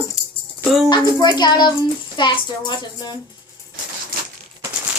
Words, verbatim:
Boom. I could break out of them faster. Watch it, man.